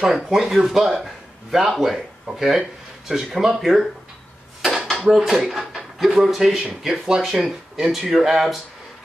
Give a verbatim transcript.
Try and point your butt that way, okay? So as you come up here, rotate, get rotation, get flexion into your abs.